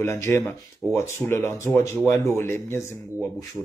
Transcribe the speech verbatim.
la njema, watsula la nzoa jiwalo le Mwenyezi Mungu wa bushura.